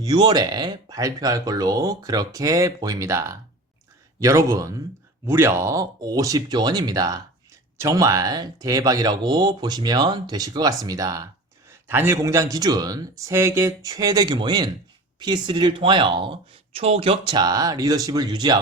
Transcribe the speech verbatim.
유월에 발표할 걸로 그렇게 보입니다. 여러분, 무려 오십조 원입니다. 정말 대박이라고 보시면 되실 것 같습니다. 단일 공장 기준 세계 최대 규모인 피 쓰리를 통하여 초격차 리더십을 유지하고